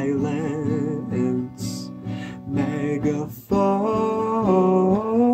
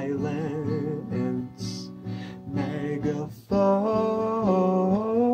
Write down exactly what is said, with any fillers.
Megaphone.